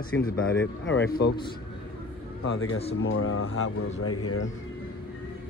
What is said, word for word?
That seems about it. All right, folks. Oh, they got some more uh, Hot Wheels right here.